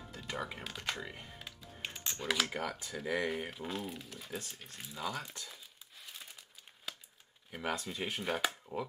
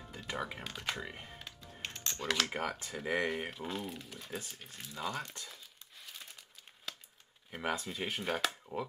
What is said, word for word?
the Dark Ember Tree. What do we got today? Ooh, this is not a Mass Mutation deck. Whoop.